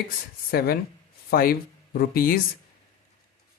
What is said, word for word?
six seven five rupees